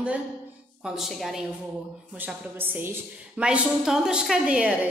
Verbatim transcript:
Quando chegarem eu vou mostrar para vocês. Mas juntando as cadeiras,